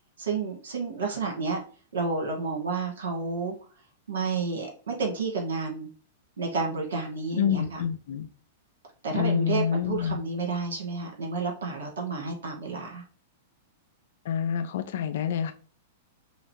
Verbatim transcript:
ซึ่ง ซึ่งลักษณะเนี้ย เรา เรามองว่าเขาไม่ ไม่เต็มที่กับงานในการบริการนี้ ออืย่างเงี้ยค่ะ อ ๆ แต่ๆ อืถ้าเป็นกรุงเทพมันพูดคม ำนี้ไม่ได้ ใช่ไหมคะ ในเมื่อรับปากแล้วต้องมาให้ตามเวลา อา เข้าใจได้เลยค่ะ